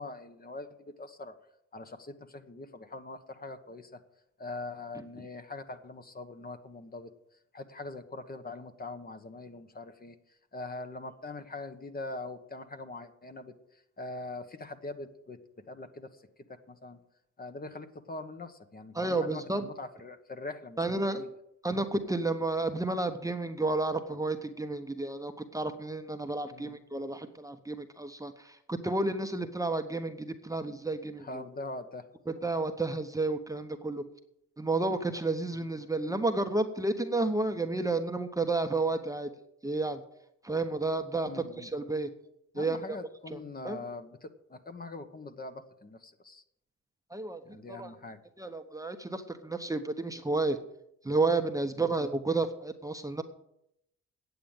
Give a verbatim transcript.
آه، الهوايات دي بتأثّر على شخصيتنا بشكل كبير، فبيحاول إن هو يختار حاجة كويسة، آآ إن حاجة تعلّمه الصبر، إن هو يكون منضبط، حتى حاجة زي الكورة كده بتعلّمه التعاون مع زمايله ومش عارف إيه، آآ لمّا بتعمل حاجة جديدة أو بتعمل حاجة معيّنة بت آآ في تحديات بت بت بتقابلك كده في سكتك مثلًا، آآ ده بيخلّيك تطوّر من نَفْسك، يعني ده أيوه بيعلّمك إن بالضبط. المتعة في الر في الرحلة مش يعني أنا النتيجة. أنا كنت لمّا قبل ما ألعب gaming ولا أعرف هواية الgaming دي، أنا كنت أعرف منين إن أنا بالعب إمم. gaming ولا باحب ألعب gaming أصلًا، كنت باقول للناس اللي بتلعب على الgaming دي بتلعب إزاي gaming آه، و بتضيّع وقتها. وبتضيّع وقتها إزاي والكلام ده كلّه، الموضوع ما كانش لذيذ بالنسبة لي، لمّا جرّبت لقيت إنها هواية جميلة إن أنا ممكن أضيّع فيها وقتي عادي، إيه يعني، فاهم، وأضيّع تضيّع إمم، طاقتي إمم. السلبية، هي أهم أنت حاجة تكون فاهم؟ آه، بت أهم حاجة بتكون بتضيّع ضغطك النفسي بس، أيوه أكيد يعني دي طبعًا، أهم حاجة. هي لو ما ضيّعتش ضغطك النفسي يبقى دي مش هواية، الهواية من أسبابها وجودها في حياتنا أصلًا